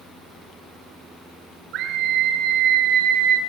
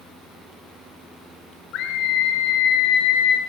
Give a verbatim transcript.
(no speech)